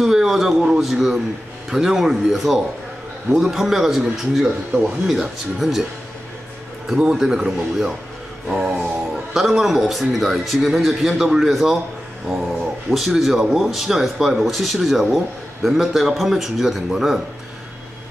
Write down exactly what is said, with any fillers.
웨어적으로 지금 변형을 위해서 모든 판매가 지금 중지가 됐다고 합니다. 지금 현재 그 부분 때문에 그런 거고요. 어, 다른 거는 뭐 없습니다. 지금 현재 비엠더블유에서 어, 오 시리즈하고 신형 에스 파이브하고 칠 시리즈하고 몇몇 대가 판매 중지가 된 거는